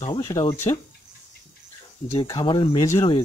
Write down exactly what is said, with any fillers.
হবে সেটা হচ্ছে যে খামারের মেঝে রয়েছে